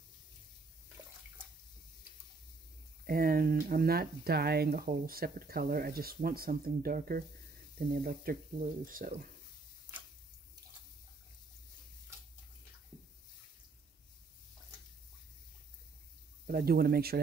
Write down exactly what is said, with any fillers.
And I'm not dyeing a whole separate color. I just want something darker than the electric blue, so. But I do want to make sure